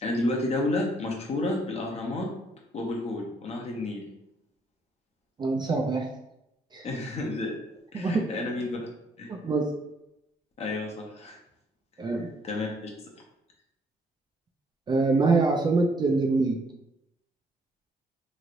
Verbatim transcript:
أنا دلوقتي دولة مشهورة بالأهرامات وأبو الهول ونهر النيل. ده صعب يا أخي. أنا مين بقى؟ مصر. أيوه صح. آه. تمام مش صح. آه، ما هي عاصمة النرويج؟